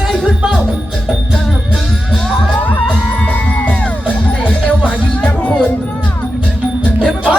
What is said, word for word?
ให้ขึ้นเป้าเอวหวานดีนะพวกคุณเดี๋ยวไป